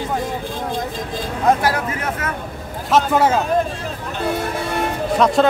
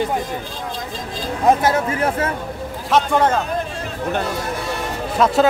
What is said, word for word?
আর চারটা ফিল আছে সাতশো টাকা সাতশো টাকা